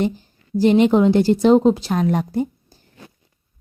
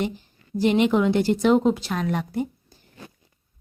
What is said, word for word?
जेणेकरून त्याची चव खूप छान लागते.